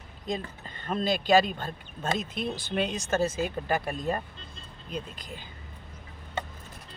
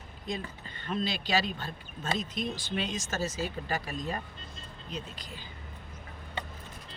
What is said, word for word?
ये हमने क्यारी भर भरी थी, उसमें इस तरह से एक गड्ढा कर लिया। ये देखिए